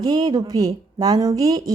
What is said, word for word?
높이 나누기 이